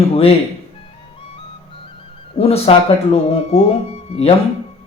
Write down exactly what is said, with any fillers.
हुए उन साकट लोगों को यम